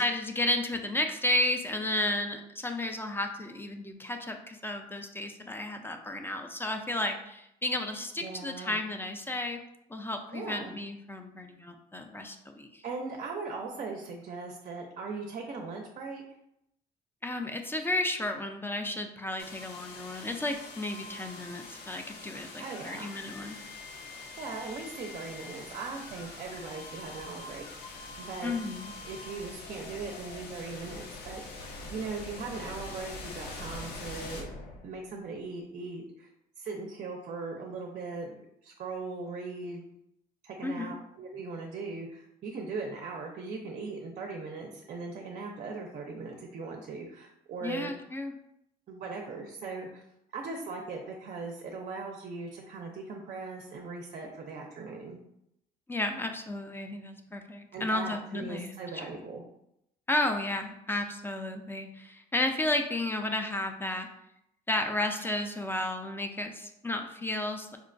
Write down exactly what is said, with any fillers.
decided to get into it the next days, and then some days I'll have to even do catch up because of those days that I had that burnout. So I feel like being able to stick to the Yeah. time that I say will help prevent Yeah. me from burning out the rest of the week. Um, it's a very short one, but I should probably take a longer one. It's like maybe ten minutes, but I could do it like a thirty minute one. Mhm. Mhm. Yeah, true. Yeah, absolutely. I think that's perfect. And I'll definitely switch. Oh yeah, absolutely. And I feel like being able to have that that rest as well and make us not feel s-